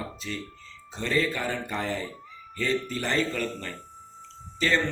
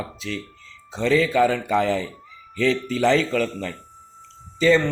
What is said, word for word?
मागचे खरे कारण काय आहे हे तिलाही कळत नाही. ते